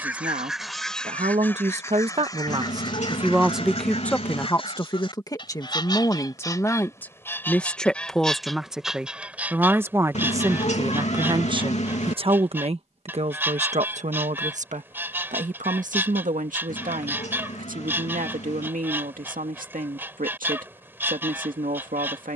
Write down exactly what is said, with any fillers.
now, but how long do you suppose that will last if you are to be cooped up in a hot, stuffy little kitchen from morning till night? Miss Tripp paused dramatically, her eyes wide with sympathy and apprehension. He told me, the girl's voice dropped to an awed whisper, that he promised his mother when she was dying that he would never do a mean or dishonest thing. Richard, said Missus North rather faintly.